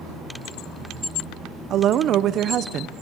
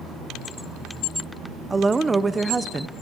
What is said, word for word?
Alone or with her husband?